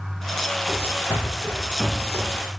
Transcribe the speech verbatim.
(no speech)